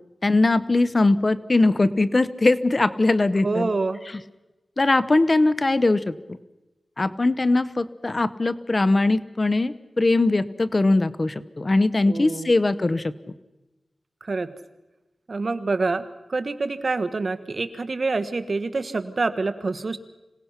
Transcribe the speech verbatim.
त्यांना आपली संपत्ती नको ती तर तेच आपल्याला देतात. हो. तर आपण त्यांना काय देऊ शकतो? आपण त्यांना फक्त आपलं प्रामाणिकपणे प्रेम व्यक्त करून दाखवू शकतो आणि त्यांची हो. सेवा करू शकतो. खरंच. अ, मग बघा, कधी-कधी काय होतं ना, की एखादी वेळ अशी येते जिथे शब्द आपल्याला फसवू